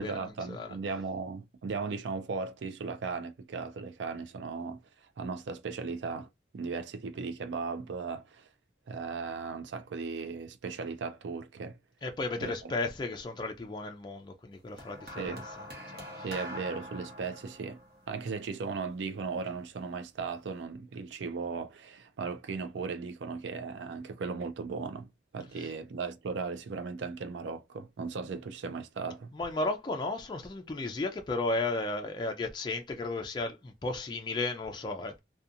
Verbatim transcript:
Esatto, an- mangiare. andiamo, andiamo diciamo forti sulla carne, più che altro le carni sono la nostra specialità, diversi tipi di kebab, eh, un sacco di specialità turche. E poi avete le Eh, spezie che sono tra le più buone al mondo, quindi quello fa la sì, differenza. Cioè, sì, è vero, sulle spezie sì. Anche se ci sono, dicono, ora non ci sono mai stato, non- il cibo marocchino pure dicono che è anche quello molto buono. Infatti è da esplorare sicuramente anche il Marocco. Non so se tu ci sei mai stato. ma in Marocco no, sono stato in Tunisia che però è, è adiacente, credo che sia un po' simile, non lo so, eh.